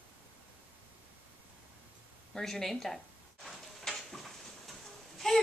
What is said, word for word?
Where's your name tag?